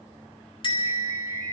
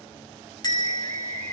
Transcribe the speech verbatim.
(no speech)